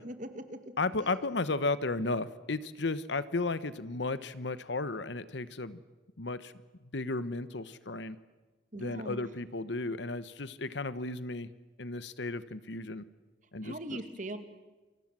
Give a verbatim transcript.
I put I put myself out there enough. It's just I feel like it's much, much harder, and it takes a much bigger mental strain than Yeah. other people do, and it's just it kind of leaves me in this state of confusion and How just do you this feel